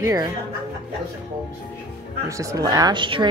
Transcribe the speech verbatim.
Here, there's this little ashtray.